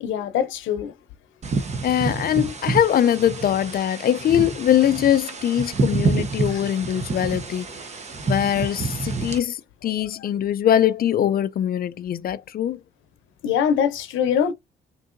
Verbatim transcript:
Yeah, that's true. Uh, and I have another thought that I feel villages teach community over individuality, where cities teach individuality over community. Is that true? Yeah, that's true. You know,